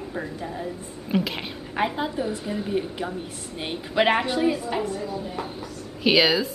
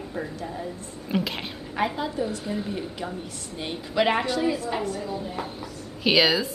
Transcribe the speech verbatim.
bird does. Okay. I thought that was gonna be a gummy snake, but actually it's actually he is.